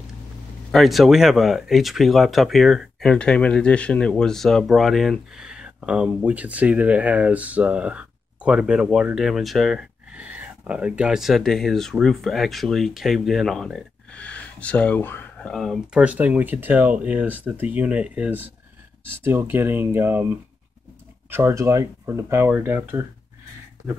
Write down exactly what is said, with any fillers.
Alright, so we have a H P laptop here, Entertainment Edition. It was uh, brought in. Um, we can see that it has uh, quite a bit of water damage there. Uh, a guy said that his roof actually caved in on it. So um, first thing we can tell is that the unit is still getting um, charge light from the power adapter.